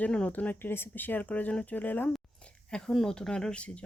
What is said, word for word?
জন্য নতুন একটি রেসিপি শেয়ার করার জন্য চলে এলাম। এখন নতুন আলুর সিজন।